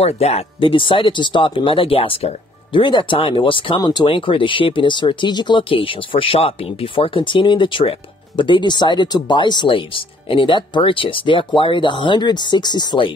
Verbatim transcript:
For that, they decided to stop in Madagascar. During that time, it was common to anchor the ship in strategic locations for shopping before continuing the trip. But they decided to buy slaves, and in that purchase, they acquired one hundred sixty slaves.